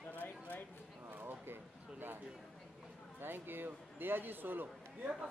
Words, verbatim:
The right, right. Ah, okay. Thank you. Thank you. Diya ji solo.